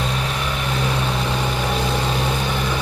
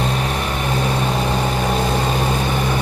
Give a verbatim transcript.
(no speech)